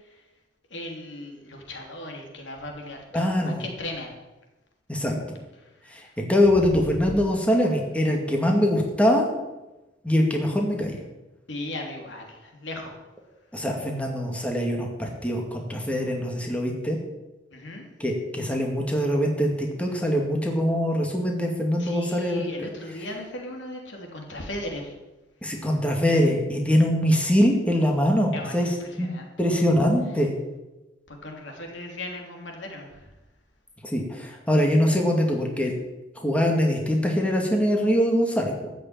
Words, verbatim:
el luchador, el que las va a pelear todas, más que Claro, entrenar. exacto. En cambio, cuando tú, Fernando González, a mí era el que más me gustaba y el que mejor me caía. Sí, a mí igual, lejos. O sea, Fernando González hay unos partidos contra Federer, no sé si lo viste, Ujú. que, que salen mucho de repente en TikTok, sale mucho como resumen de Fernando Sí, González el otro día me salió uno de hecho de contra Federer. es contra Federer y tiene un misil en la mano. O Igual sea, es es impresionante. impresionante. Pues con razón le decían el bombardero. Sí. Ahora, yo no sé, ponte tú, porque jugaban de distintas generaciones de Río y González.